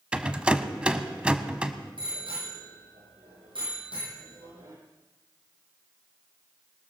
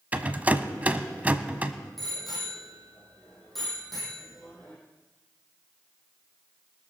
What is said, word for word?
(no speech)